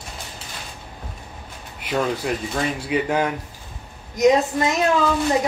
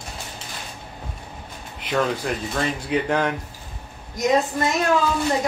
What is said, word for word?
Shirley said your greens get done? Yes, ma'am.